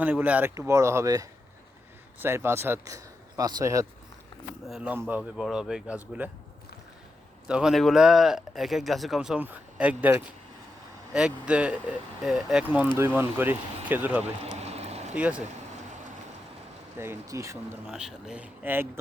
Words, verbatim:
এগুলো আরেকটু বড় হবে, চার পাঁচ হাত পাঁচ ছয় হাত লম্বা হবে, বড় হবে গাছগুলো। তখন এগুলা এক এক গাছে কমসে কম এক দেড় এক এক মন দুই মন করে খেজুর হবে। ঠিক আছে, দেখেন কি সুন্দর মাশাআল্লাহ, একদম